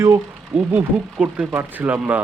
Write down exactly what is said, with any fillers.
উপভোগ করতে পারছিলাম না।